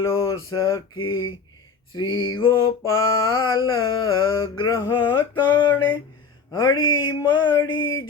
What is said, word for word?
લો સખી શ્રી ગોપાલ ગ્રહ તણે હળી મળી